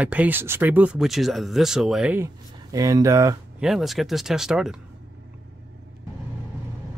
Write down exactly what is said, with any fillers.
my Pace spray booth, which is this away. And uh, yeah, let's get this test started.